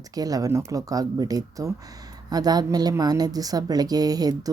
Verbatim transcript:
ಅದಕ್ಕೆ ಲೆವೆನ್ ಓ ಕ್ಲಾಕ್ ಆಗಿಬಿಟ್ಟಿತ್ತು. ಅದಾದಮೇಲೆ ಮಾರನೇ ದಿವಸ ಬೆಳಗ್ಗೆ ಎದ್ದು